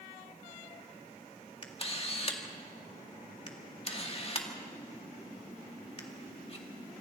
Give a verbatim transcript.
(no speech)